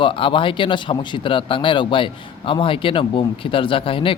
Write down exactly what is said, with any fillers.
abahai keno samung sitra tangnai rok bai amo hai keno bum khitar jaka hinui